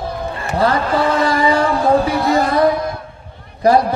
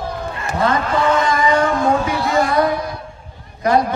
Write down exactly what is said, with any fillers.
भाजपा मोदी जी आहे काल